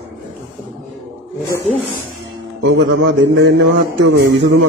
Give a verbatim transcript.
ඕක තමයි දෙන්න වෙන්නේ මහත්තයෝ මේ විසඳුම